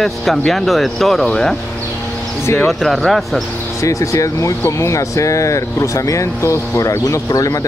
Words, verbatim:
Es cambiando de toro, ¿verdad? Sí. De otras razas. Sí, sí, sí, es muy común hacer cruzamientos por algunos problemas de